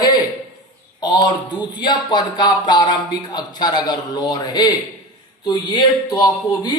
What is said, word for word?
है और द्वितीय पद का प्रारंभिक अक्षर अगर लौ रहे तो ये तो को भी